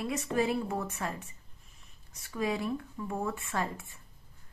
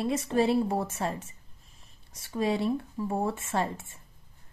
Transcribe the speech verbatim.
squaring both sides, squaring both sides